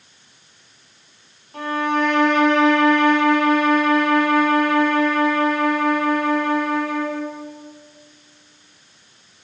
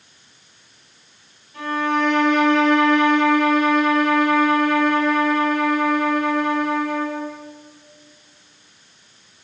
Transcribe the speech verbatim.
(no speech)